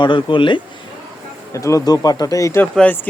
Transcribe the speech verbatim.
Order করলেই। এটা হলো দোপাট্টাটা, এইটার প্রাইস কি